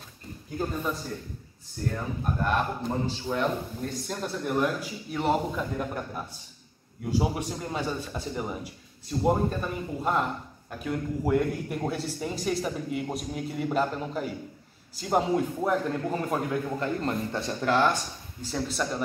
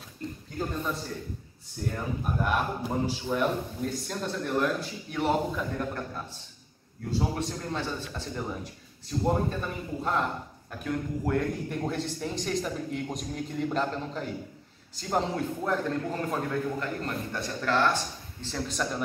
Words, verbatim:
O que, que eu tento ser? Sento, agarro, mão no suelo, me sento acedelante e logo cadeira para trás. E os ombros sempre mais acedelante. Se o homem tenta me empurrar, aqui eu empurro ele e tenho resistência e consigo me equilibrar para não cair. Se vai muito forte, me empurra muito forte e vê que eu vou cair, mas ele está atrás e sempre sacando